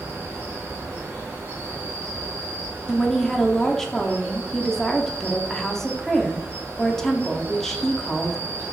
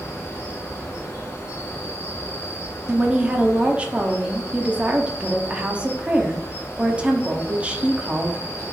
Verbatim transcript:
And when he had a large following, he desired to build a house of prayer, or a temple, which he called